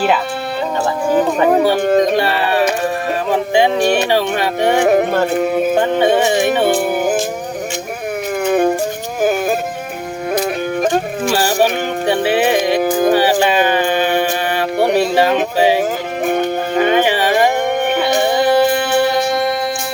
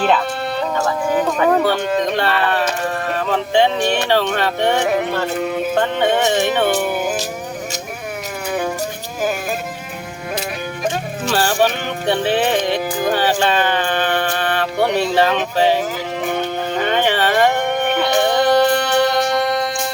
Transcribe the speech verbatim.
Kira, apa sih? Bukan là Mountain ni nông hạt ơi, bắn ơi nô. Mà bắn cần để chú hạt là có mình đang phèn.